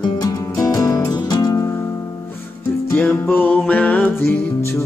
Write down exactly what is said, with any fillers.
El tiempo me ha dicho